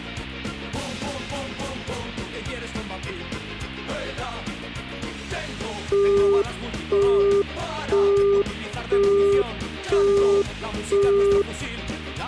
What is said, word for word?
Pum, pum, pum, pum, pum, ¿tú qué quieres combatir? ¡Ella! Tengo, tengo balas multicolor para utilizar de munición. Canto, la música es nuestro fusil.